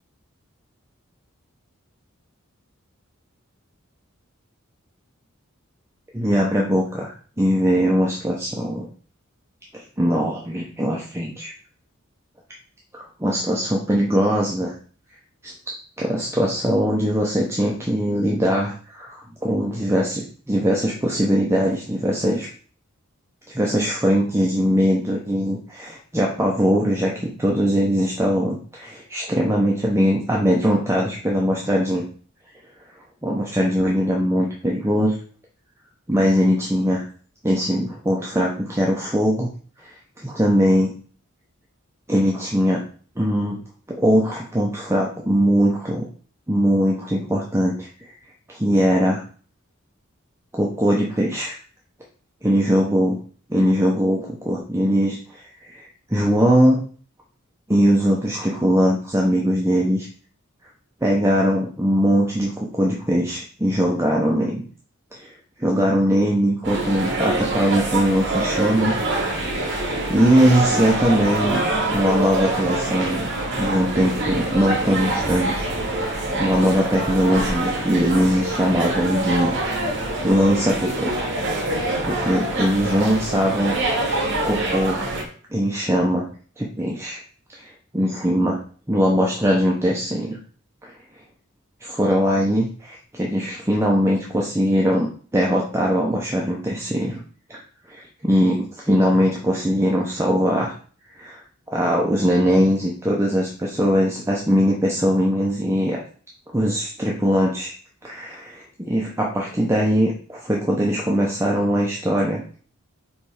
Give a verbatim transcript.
Ele abre a boca e vê uma situação enorme pela frente. Uma situação perigosa, aquela situação onde você tinha que lidar com diversas, diversas possibilidades, diversas, diversas frentes de medo, de, de apavoro, já que todos eles estavam extremamente abe- amedrontados pela mostradinha. O mostradinho ele era muito perigoso, mas ele tinha esse ponto fraco que era o fogo, e também ele tinha um outro ponto fraco muito, muito importante, que era cocô de peixe. Ele jogou, ele jogou o cocô deles, João e os outros tripulantes, amigos deles, pegaram um monte de cocô de peixe e jogaram nele. Jogaram nele enquanto atacaram o canhão em chama. E isso é também uma nova criação de um tempo não tão distante, uma nova tecnologia, e eles chamavam de lança-cocô, porque eles lançavam cocô em chama de peixe em cima do amostradinho terceiro. Foram aí que eles finalmente conseguiram derrotar o amostradinho terceiro e finalmente conseguiram salvar ah, os nenéns e todas as pessoas, as mini pessoinhas e os tripulantes. E a partir daí foi quando eles começaram uma história